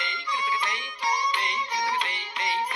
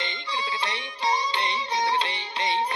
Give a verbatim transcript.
(no speech)